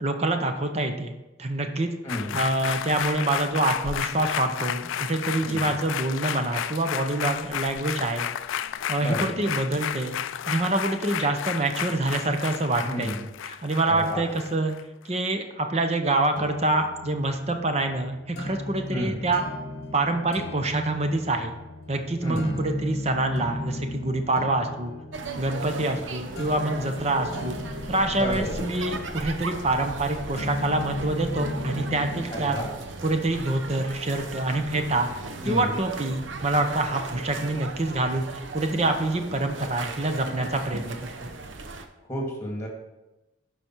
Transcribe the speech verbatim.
लोकांना दाखवता येते. तर नक्कीच हं. अ, त्यामुळे माझा जो आत्मविश्वास वाढतो, कुठेतरी जी माझं बोलणं म्हणा किंवा बॉडी लँग लँग्वेज आहे, अ, ही बरोबर. कुठेतरी बदलते आणि मला कुठेतरी जास्त मॅच्युअर झाल्यासारखं असं वाटतंय. हं. आणि मला अरे वाटतंय वाह! कसं, की आपल्या जे गावाकडचा जे मस्तपणा आहे ना, हे खरंच कुठेतरी हं. त्या पारंपरिक पोशाखामध्येच आहे. नक्कीच मग हं. कुठेतरी सणांला जसं की गुढीपाडवा असो, गणपती असो किंवा मग जत्रा असो, तर अशा वेळेस बरोबर. मी कुठेतरी पारंपरिक पोशाखाला महत्त्व देतो आणि त्यातील त्यात कुठेतरी धोतर, शर्ट आणि फेटा किंवा हं. टोपी मला वाटतं हा पोशाख मी नक्कीच घालून कुठेतरी आपली जी परंपरा आहे तिला जपण्याचा प्रयत्न करतो. खूप सुंदर.